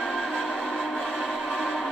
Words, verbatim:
(no speech)